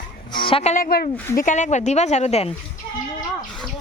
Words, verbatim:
সকালে একবার বিকালে একবার দিবা ঝাড়ু দেন।